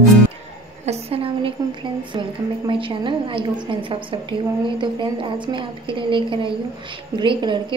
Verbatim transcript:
अस्सलाम वालेकुम friends, welcome back my channel. I hope friends आप सब ठीक होंगे। तो फ्रेंड्स आज मैं आपके लिए लेकर आई हूँ ग्रे कलर के